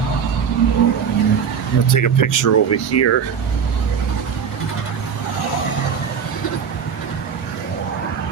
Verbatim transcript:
I'm going to take a picture over here.